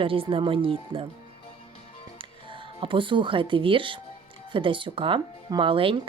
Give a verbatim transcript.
різноманітна. А послухайте вірш Федосюка «Маленька